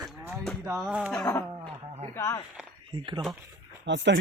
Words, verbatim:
இங்கடா